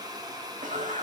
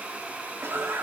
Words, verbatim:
(no speech)